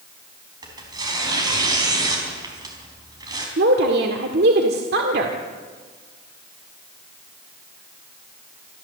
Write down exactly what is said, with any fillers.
No, Diana, I believe it is thunder.